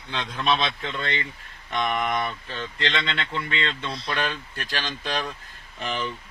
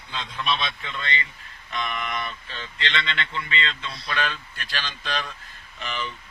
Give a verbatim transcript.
धर्माबादकडे राहील, तेलंगणा कुणबी पडेल, त्याच्यानंतर